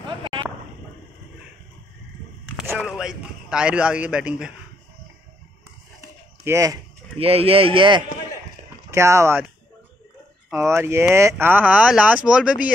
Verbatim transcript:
चलो भाई ताहिर भी आ गई बैटिंग पे। ये ये ये ये क्या बात। और ये हाँ हाँ लास्ट बॉल पे भी